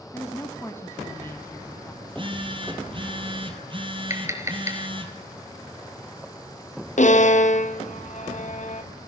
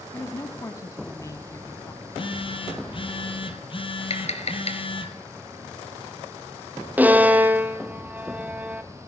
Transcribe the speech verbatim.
There's no point in putting me in here to